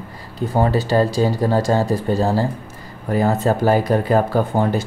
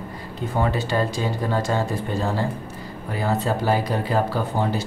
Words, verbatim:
कि font style change करना चाहें तो इस पर जाना है और यहाँ से अप्लाई करके आपका फ़ॉन्ट